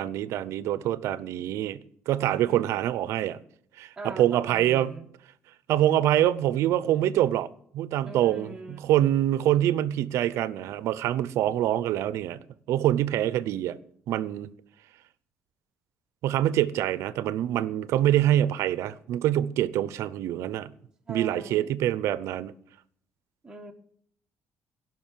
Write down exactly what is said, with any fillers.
ามนี้ตามนี้โดนโทษตามนี้ ก็ศาลเป็นคนหาทางออกให้อ่ะอ่าอภงปอระภัยมาณก็นั้นอภงอภัยก็ผมคิดว่าคงไม่จบหรอกพูดตามอืตรง คมนคนที่มันผิดใจกันนะฮะบางครั้งมันฟ้องร้องกันแล้วเนี่ยก็คนที่แพ้คดีอ่ะมันบางครั้งมันเจ็บใจนะแต่มันมันก็ไม่ได้ให้อภัยนะมันก็จงเกลียดจงชังอยู่อย่างนั้นอ่ะใช่มีหลายเคสที่เป็นแบบนั้นอืม